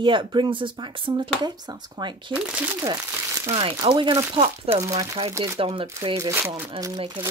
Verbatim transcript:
Yeah, brings us back some little gifts. That's quite cute, isn't it? Right, are we going to pop them like I did on the previous one and make everything